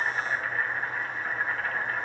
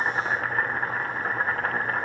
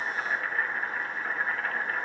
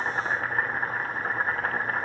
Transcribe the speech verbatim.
(no speech)